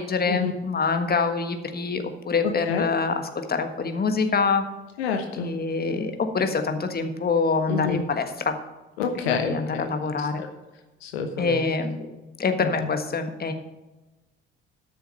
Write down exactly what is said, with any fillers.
Leggere manga o libri oppure per Okay. ascoltare un po' di musica, Certo. ehm, oppure se ho tanto tempo andare in Mh-mh. palestra prima di Okay, andare a okay, ci lavorare. sta. Ehm, e per me questo è